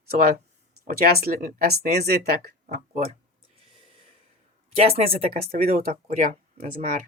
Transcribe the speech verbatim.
Szóval, hogyha ezt, ezt nézzétek, akkor hogyha ezt nézzétek ezt a videót, akkor ja, ez már